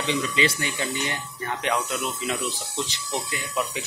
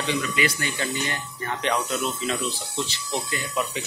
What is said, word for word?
अभी हम रिप्लेस नहीं करनी है। यहाँ पे आउटर रूफ इनर रूफ सब कुछ ओके है, परफेक्ट।